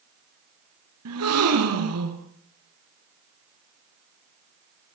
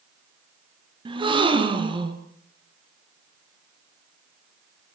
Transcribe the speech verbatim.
(no speech)